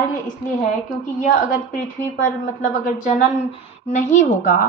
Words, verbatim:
इसलिए है क्योंकि यह अगर पृथ्वी पर मतलब अगर जनन नहीं होगा